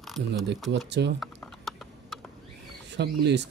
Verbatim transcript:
তোমরা দেখতে পাচ্ছ সবগুলো